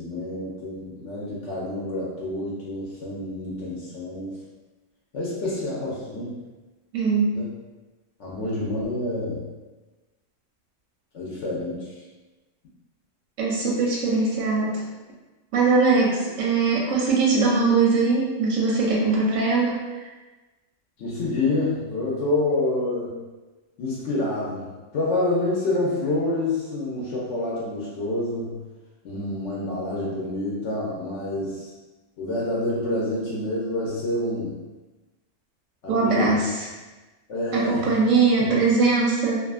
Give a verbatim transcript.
né, de carinho gratuito, sem intenções. É especial, sim. Hum. Né? Amor de mãe é, é diferente. É super diferenciado. Mas, Alex, é, consegui te dar uma luz aí do que você quer comprar pra ela? Consegui, eu estou inspirado. Provavelmente serão flores, um chocolate gostoso, uma embalagem bonita, mas o verdadeiro presente mesmo vai ser um, a O companhia. abraço, a É, companhia, a presença.